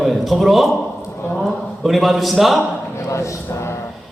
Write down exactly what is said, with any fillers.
더불어 은혜 받읍시다.